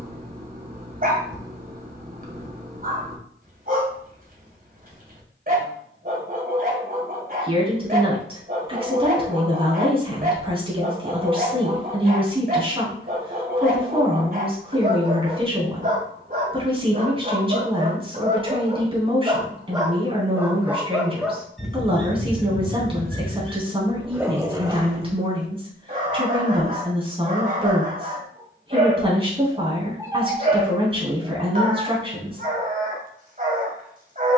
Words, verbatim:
Peered into the night. Accidentally, the valet's hand pressed against the other's sleeve, and he received a shock, for the forearm was clearly an artificial one. But we see them exchange a glance or betray a deep emotion, and we are no longer strangers. The lover sees no resemblance except to summer evenings and diamond mornings, to rainbows and the song of birds. He replenished the fire, asked deferentially for any instructions.